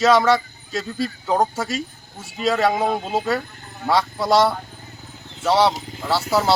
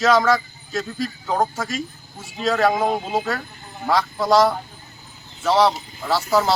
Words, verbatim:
আজকে আমরা কেপিপির তরফ থাকি কুচবিহার এক নং ব্লকে মাঘপালা যাওয়া রাস্তার